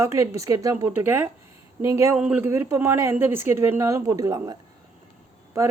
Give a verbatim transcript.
Chocolate biscuit தான் போட்டிருக்கேன். நீங்கள் உங்களுக்கு விருப்பமான எந்த பிஸ்கெட் வேணுனாலும் போட்டுக்கலாங்க.